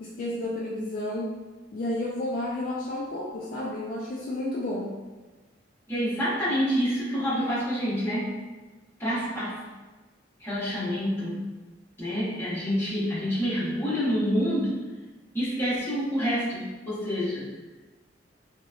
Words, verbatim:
esqueço da televisão, e aí eu vou lá relaxar um pouco, sabe. Eu acho isso muito bom. E é exatamente isso que o hobby faz com a gente, né, traz paz, relaxamento, né, e a gente a gente mergulha no mundo e esquece o o resto, ou seja